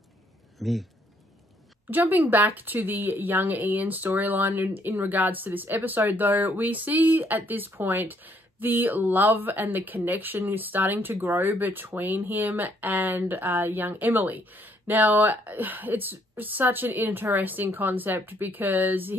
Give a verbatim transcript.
Me. Jumping back to the young Ian storyline in, in regards to this episode, though, we see at this point the love and the connection is starting to grow between him and uh, young Emily. Now, it's such an interesting concept because